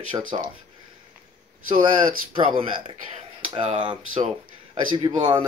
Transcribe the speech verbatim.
it shuts off. So that's problematic. Uh, so I see people on